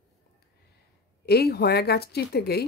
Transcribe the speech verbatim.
এই হয়া গাছটি থেকেই